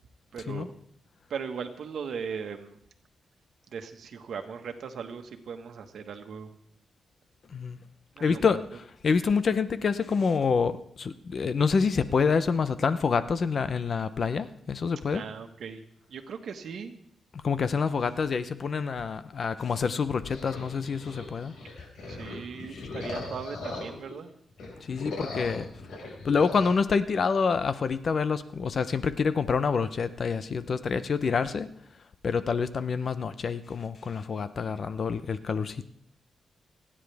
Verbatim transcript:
Sí, ¿no? Pero, pero igual pues lo de, de si si jugamos retas o algo, sí podemos hacer algo a He lo visto, grande. he visto mucha gente que hace como, su- eh, no sé si se puede eso en Mazatlán, fogatas en la, en la playa, ¿eso se puede? Ah, ok. Yo creo que sí. Como que hacen las fogatas y ahí se ponen a, a como hacer sus brochetas, no sé si eso se pueda. Sí, estaría suave también, ¿verdad? Sí, sí, porque pues luego cuando uno está ahí tirado a- afuerita a ver los, o sea, siempre quiere comprar una brocheta y así, entonces estaría chido tirarse, pero tal vez también más noche ahí como con la fogata agarrando el, el calorcito.